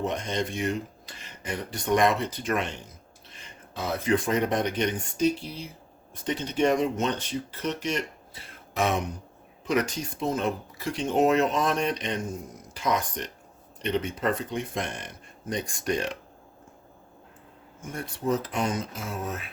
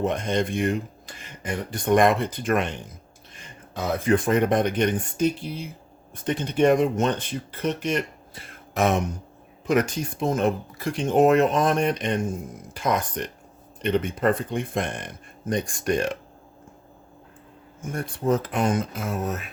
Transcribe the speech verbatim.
what have you, and just allow it to drain. Uh, if you're afraid about it getting sticky, sticking together, once you cook it, um, put a teaspoon of cooking oil on it and toss it. It'll be perfectly fine. Next step. Let's work on our